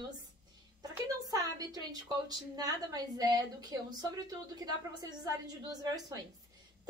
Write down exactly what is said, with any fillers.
Pra quem não sabe, Trench Coat nada mais é do que um sobretudo que dá pra vocês usarem de duas versões.